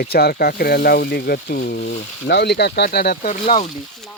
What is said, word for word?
चार काकऱ्या लावली ग तू. लावली का काटाड्या? तर लावली.